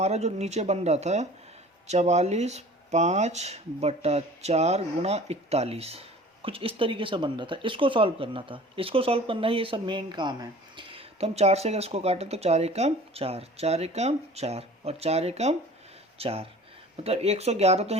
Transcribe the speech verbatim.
हमारा जो नीचे बन रहा था चवालीस पाँच बटा चार गुणा इकतालीस, कुछ इस तरीके से बन रहा था। इसको सॉल्व करना था, इसको सॉल्व करना ही ये सब मेन काम है। तो हम चार से अगर इसको काटें तो चार एकम चार, चार एकम चार और चार एकम चार, मतलब एक सौ ग्यारह तो